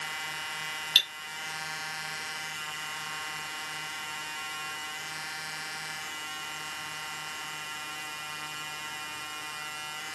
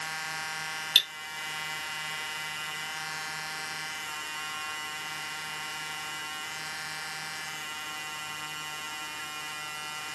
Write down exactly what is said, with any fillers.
(no speech)